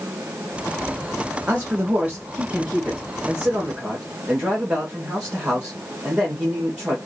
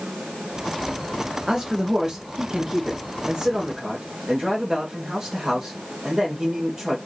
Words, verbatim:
As for the horse, he can keep it, and sit on the cart, and drive about from house to house, and then he needn't trudge